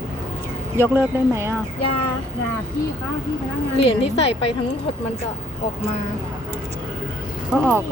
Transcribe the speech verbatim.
ยกเลิกได้ไหมอ่ะยายาพี่คะพี่พนักงานเหรียญที่ใส่ไปทั้งหมดมันจะออกมาก็ออก